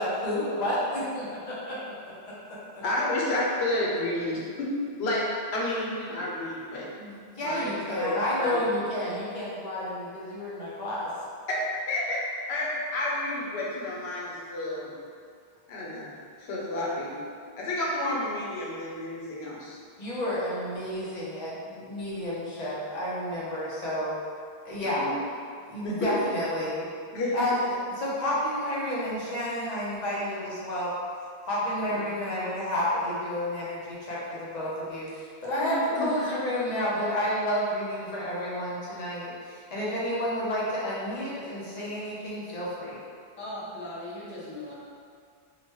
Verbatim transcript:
Uh, what? I wish I could read. Like, I mean, not read, but. Yeah, you can. I know you can. You can't lie to me because you were in my class. I read, but you know, mine is still, I don't know, so fluffy. I think I'm more of a medium than anything else. You were amazing at mediumship, I remember, so, yeah, definitely. And so Pop in my room, and Shannon, I invited you as well. Pop in my room, and I would happily do an energy check for the both of you. But I have to close the room now, but I love reading for everyone tonight. And if anyone would like to unmute and say anything, feel free. Oh, Lottie, you just